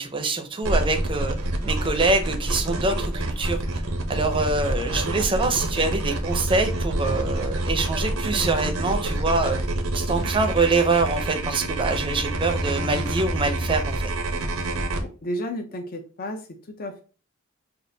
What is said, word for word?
Tu vois? Surtout avec, heu, mes collègues qui sont d'autres cultures. Alors, heu, je voulais savoir si tu avais des conseils pour, heu, échanger plus sereinement, tu vois? Heu, sans craindre l'erreur, en fait, parce que, bah, j'ai j'ai peur de mal dire ou mal faire, en fait. Déjà, ne t'inquiète pas, c'est tout à f